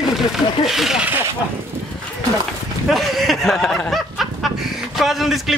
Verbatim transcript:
Quase um disclaimer.